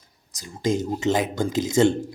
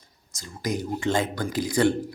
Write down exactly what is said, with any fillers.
चल उठे उठ, लाईट बंद केली, चल.